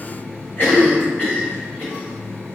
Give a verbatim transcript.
(no speech)